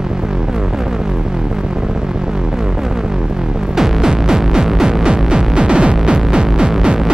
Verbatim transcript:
(no speech)